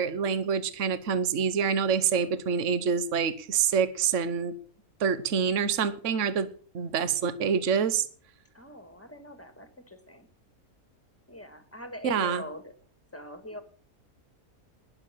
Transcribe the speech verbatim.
language kind of comes easier. I know they say between ages like six and thirteen or something are the best ages. Oh, I didn't know that. That's interesting. Yeah, I have an yeah. eight-year-old, so he